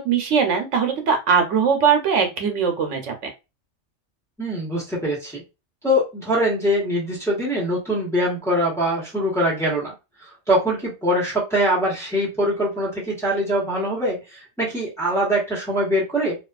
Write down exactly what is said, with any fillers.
মিশিয়ে নেন তাহলে কিন্তু আগ্রহ বাড়বে, একঘেয়েমিও কমে যাবে। হুম, বুঝতে পেরেছি। তো ধরেন যে নির্দিষ্ট দিনে নতুন ব্যায়াম করা বা শুরু করা গেল না, তখন কি পরের সপ্তাহে আবার সেই পরিকল্পনা থেকেই চালিয়ে যাওয়া ভালো হবে? নাকি আলাদা একটা সময় বের করে